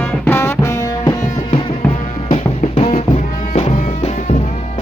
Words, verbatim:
(no speech)